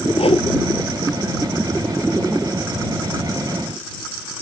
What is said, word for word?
(no speech)